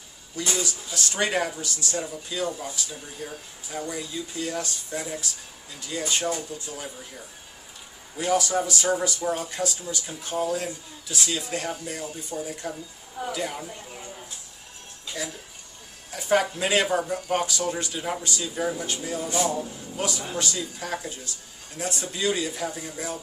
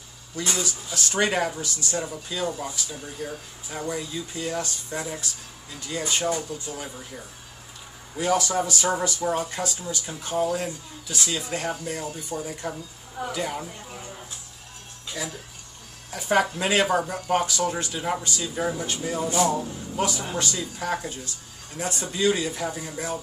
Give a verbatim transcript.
We use a straight address instead of a P O box number here. That way U P S, FedEx, and D H L will deliver here. We also have a service where our customers can call in to see if they have mail before they come down. And in fact, many of our box holders do not receive very much mail at all. Most of them receive packages. And that's the beauty of having a mailbox.